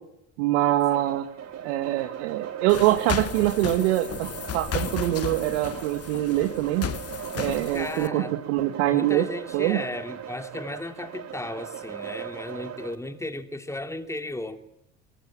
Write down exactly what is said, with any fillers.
Mas, é, é, eu, eu achava que na Finlândia quase todo mundo era fluente em inglês também. É, você não consegue comunicar em muita inglês gente com eles? é, acho que é mais na capital, assim, né? Mas no inte- eu- no interior, porque o show era no interior.